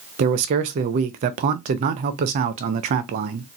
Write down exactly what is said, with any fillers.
There was scarcely a week that Plot did not help us out on the trap line.